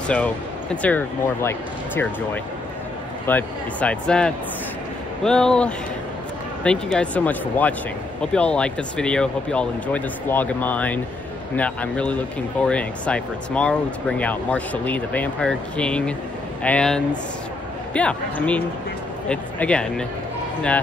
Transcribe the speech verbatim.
So consider more of like tear of joy. But besides that, well, thank you guys so much for watching. Hope you all liked this video. Hope you all enjoyed this vlog of mine. And I'm really looking forward and excited for tomorrow to bring out Marshall Lee, the Vampire King. And yeah, I mean, it's again, nah,